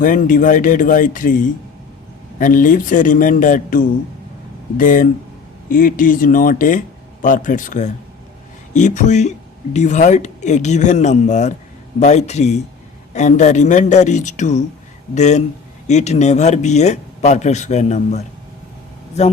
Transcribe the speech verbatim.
when divided by three and leaves a remainder two, then it is not a perfect square. If we divide a given number by three and the remainder is two, then it never be a perfect square number.